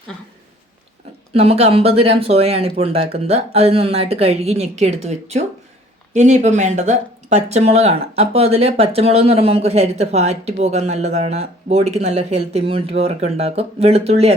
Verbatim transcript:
നമുക്ക് അമ്പത് ഗ്രാം സോയയാണ് ഇപ്പോൾ ഉണ്ടാക്കുന്നത്. അത് നന്നായിട്ട് കഴുകി ഞെക്കിയെടുത്ത് വെച്ചു. ഇനിയിപ്പം വേണ്ടത് പച്ചമുളകാണ്. അപ്പോൾ അതിൽ പച്ചമുളക് എന്ന് പറയുമ്പോൾ നമുക്ക് ശരീരത്തെ ഫാറ്റ് പോകാൻ നല്ലതാണ്, ബോഡിക്ക് നല്ല ഹെൽത്ത് ഇമ്മ്യൂണിറ്റി പവറൊക്കെ ഉണ്ടാക്കും. വെളുത്തുള്ളി